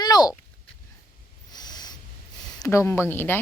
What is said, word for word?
ลูกดมเบิ่งอีกได้